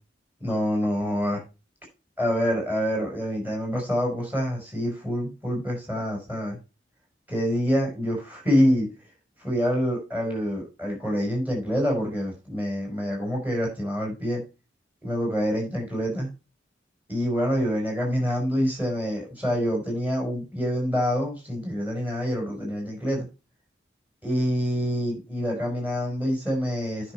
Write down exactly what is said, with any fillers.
No, no. A a ver, a ver, a mí también me han pasado cosas así, full, full pesadas, ¿sabes? Qué día yo fui, fui al, al, al colegio en chancleta porque me, me había como que lastimado el pie y me tocaba ir en chancleta. Y bueno, yo venía caminando y se me, o sea, yo tenía un pie vendado, sin chancleta ni nada, y el otro tenía chancleta. Y iba caminando y se me,